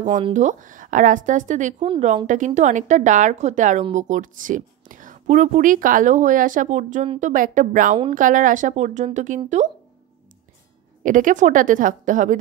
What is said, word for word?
গন্ধ। আর আস্তে আস্তে দেখুন রঙটা কিন্তু অনেকটা ডার্ক হতে আরম্ভ করছে। পুরোপুরি কালো হয়ে আসা পর্যন্ত বা একটা ব্রাউন কালার আসা পর্যন্ত কিন্তু এটাকে ফোটাতে থাকতে হবে।